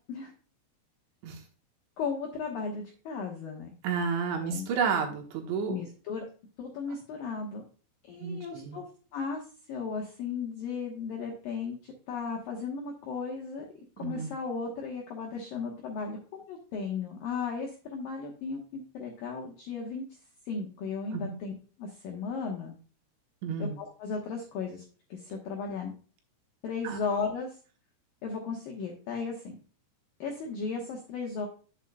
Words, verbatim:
Com o trabalho de casa, né. Ah, Então misturado, tudo mistura tudo misturado. E eu entendi. sou fácil, assim, de de repente estar fazendo uma coisa e Hum. começar outra e acabar deixando o trabalho. Como eu tenho: "Ah, esse trabalho eu tenho que entregar o dia vinte e cinco e eu ainda Hum. tenho uma semana", eu Hum. posso fazer outras coisas, porque se eu trabalhar três Ah. horas, eu vou conseguir. Daí, assim, esse dia, essas três ho